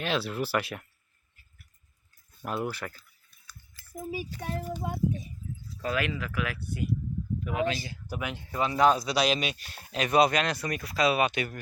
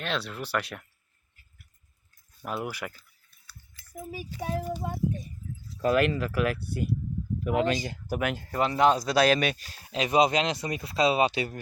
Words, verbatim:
Jest, wrzuca się. Maluszek. Kolejny do kolekcji. Chyba będzie, to będzie, chyba na, wydajemy wyowiane sumików karłowaty.